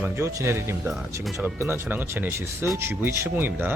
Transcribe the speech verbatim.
방조 진해드립니다. 지금 작업이 끝난 차량은 제네시스 지브이 칠십입니다.